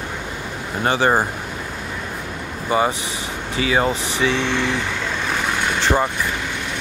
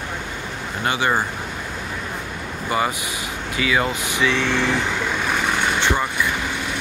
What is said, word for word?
Another bus, T L C truck.